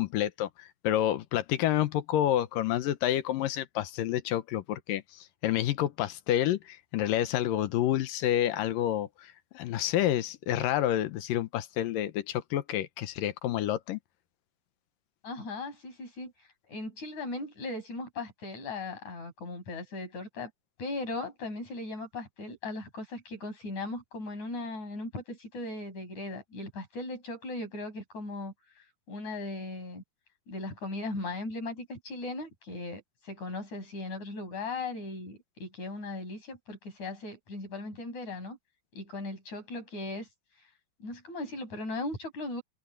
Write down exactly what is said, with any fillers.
completo, pero platícame un poco con más detalle cómo es el pastel de choclo, porque en México pastel en realidad es algo dulce, algo, no sé, es, es raro decir un pastel de, de choclo que, que sería como elote. Ajá, sí, sí, sí. En Chile también le decimos pastel a, a como un pedazo de torta, pero también se le llama pastel a las cosas que cocinamos como en una, en un potecito de, de greda. Y el pastel de choclo yo creo que es como una de, de las comidas más emblemáticas chilenas, que se conoce así en otros lugares y, y que es una delicia porque se hace principalmente en verano y con el choclo que es, no sé cómo decirlo, pero no es un choclo dulce,